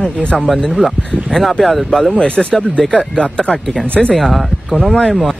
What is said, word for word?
ඉතින් සම්බන්ධ වෙන්න පුළුවන්. එහෙනම් අපි අද බලමු S S W දෙක ගත්ත කට්ටිය කියන්නේ. සෙන්සෙන් කොනමයි